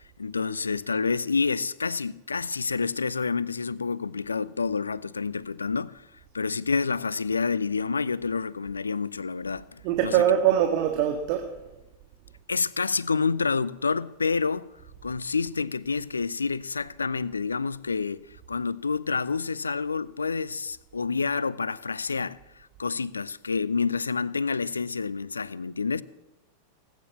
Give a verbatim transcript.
Entonces, tal vez, y es casi, casi cero estrés, obviamente sí es un poco complicado todo el rato estar interpretando, pero si tienes la facilidad del idioma, yo te lo recomendaría mucho, la verdad. ¿Interpretar o sea, como, como traductor? Es casi como un traductor, pero consiste en que tienes que decir exactamente, digamos que cuando tú traduces algo, puedes obviar o parafrasear cositas, que mientras se mantenga la esencia del mensaje, ¿me entiendes?